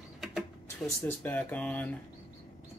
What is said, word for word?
Twist this back on.